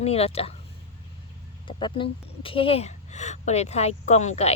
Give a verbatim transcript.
นี่เราจะแต่แป๊บนึงโอเคบริทายกล่องไก่